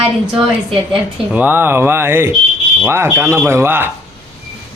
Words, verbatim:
મારી જોવે છે ત્યારથી. વાહ વાહ એ વાહ કાનાભાઈ વાહ.